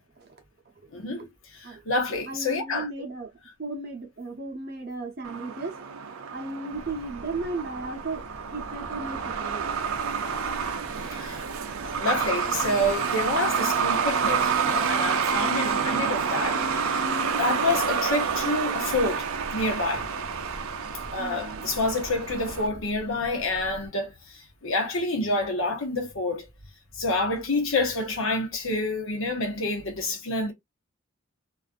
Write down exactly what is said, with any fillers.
Hmm. Lovely. I So yeah. only made uh, homemade uh, homemade uh, sandwiches. I used to eat them, and I also prepare for my family. Lovely. So there was this school picnic, and I'm fond and reminded of that. That was a trip to a fort nearby. Uh, Yeah. this was a trip to the fort nearby, and we actually enjoyed a lot in the fort. So our teachers were trying to, you know, maintain the discipline